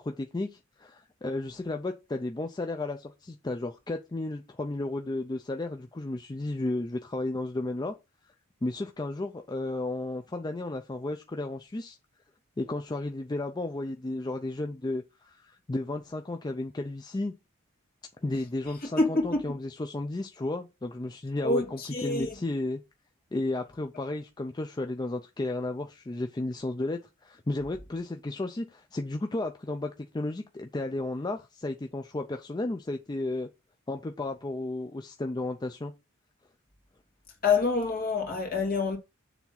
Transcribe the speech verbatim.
trop technique. Euh, je sais que là-bas, tu as des bons salaires à la sortie. Tu as genre quatre mille, trois mille euros de, de salaire. Du coup, je me suis dit, je, je vais travailler dans ce domaine-là. Mais sauf qu'un jour, euh, en fin d'année, on a fait un voyage scolaire en Suisse. Et quand je suis arrivé là-bas, on voyait des, genre des jeunes de, de vingt-cinq ans qui avaient une calvitie, des, des gens de cinquante ans qui en faisaient soixante-dix, tu vois. Donc je me suis dit, ah ouais, Ok. compliqué le métier. Et, et après, pareil, comme toi, je suis allé dans un truc qui n'a rien à voir. je suis- J'ai fait une licence de lettres. Mais j'aimerais te poser cette question aussi. C'est que du coup, toi, après ton bac technologique, t'es t'es allé en art. Ça a été ton choix personnel ou ça a été euh, un peu par rapport au, au système d'orientation? Ah non, non, non, a- aller en